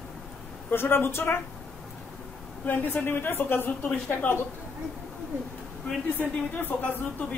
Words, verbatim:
প্রশ্নটা বুঝছো না? টোয়েন্টি সেন্টিমিটার ফোকাস দূরত্ব বিশিষ্ট একটা অবস্থান টোয়েন্টি সেন্টিমিটার ফোকাস দূরত্ব